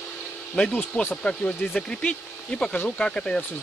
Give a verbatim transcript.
Найду способ, как его здесь закрепить, и покажу, как это я все сделаю.